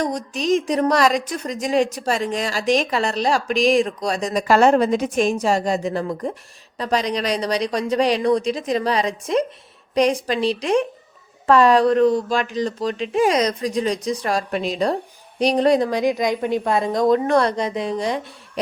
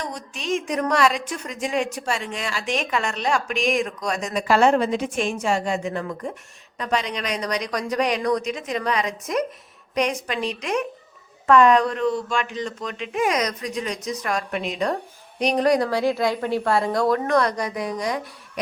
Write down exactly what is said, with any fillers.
ஊற்றி திரும்ப அரைச்சி ஃப்ரிட்ஜில் வச்சு பாருங்கள், அதே கலரில் அப்படியே இருக்கும். அது அந்த கலர் வந்துட்டு சேஞ்ச் ஆகாது நமக்கு. நான் பாருங்கள், நான் இந்த மாதிரி கொஞ்சமாக எண்ணெய் ஊற்றிட்டு திரும்ப அரைச்சி பேஸ்ட் பண்ணிவிட்டு பா ஒரு பாட்டிலில் போட்டுட்டு ஃப்ரிட்ஜில் வச்சு ஸ்டோர் பண்ணிவிடும். நீங்களும் இந்த மாதிரி ட்ரை பண்ணி பாருங்கள், ஒன்றும் ஆகாதுங்க.